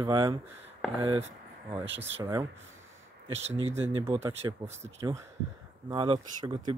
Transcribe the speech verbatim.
Używałem, o jeszcze strzelają, jeszcze nigdy nie było tak ciepło w styczniu, no ale od przyszłego tygodnia